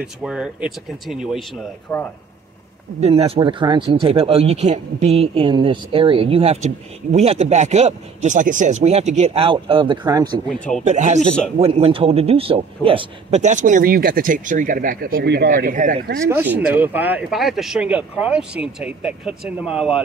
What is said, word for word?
It's where it's a continuation of that crime. Then that's where the crime scene tape up. Oh, you can't be in this area. You have to, we have to back up, just like it says. We have to get out of the crime scene. When told but to has do the, so. When, when told to do so. Correct. Yes. But that's whenever you've got the tape, sir, you got to back up. But sir, we've already had that discussion, though. If I, if I have to string up crime scene tape, that cuts into my lot.